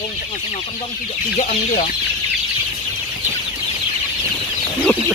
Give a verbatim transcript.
Untuk ngasih makan bang, tiga-tigaan dia.